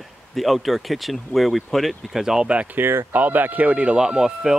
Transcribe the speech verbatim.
the outdoor kitchen where we put it, because all back here, all back here would need a lot more fill.